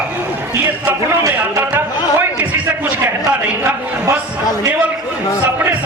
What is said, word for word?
ये सपनों में आता था, कोई किसी से कुछ कहता नहीं था, बस केवल सपने